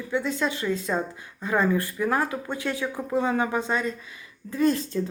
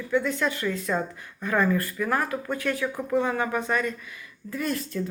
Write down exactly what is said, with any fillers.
п'ятдесят-шістдесят грамів шпінату, пучечок купила на базарі, двісті